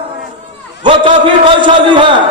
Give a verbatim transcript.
वो काफी बलशाली है।